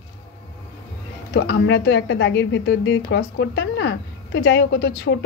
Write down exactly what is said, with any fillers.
তো আমরা তো একটা দাগের ভেতর দিয়ে ক্রস করতাম না, তো যাই হোক, তো ছোট